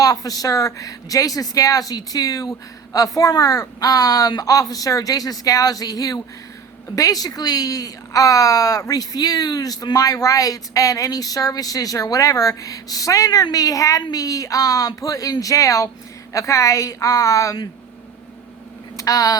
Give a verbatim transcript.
officer Jason Scalzi to a former um, officer Jason Scalzi who basically uh, refused my rights and any services or whatever, slandered me, had me um, put in jail, okay, um, uh,